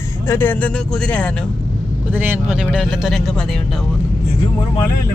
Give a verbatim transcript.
എന്നിട്ട് എന്തെന്ന് കുതിരയാനോ കുതിരയാൻ പോലെ ഇവിടെ വല്ല തുരങ്ക പതയുണ്ടാവുമെന്ന്.